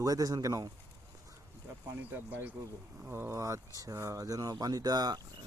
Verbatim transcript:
ঢুকাইতেছেন কেন? পানিটা বাইর করব। ও আচ্ছা, যেন পানিটা